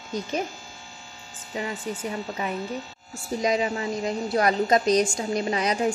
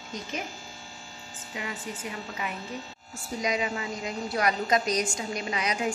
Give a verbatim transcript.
ठीक है। इस तरह से इसे हम पकाएंगे। बिस्मिल्लाहिर्रहमानिर्रहीम। जो आलू का पेस्ट हमने बनाया था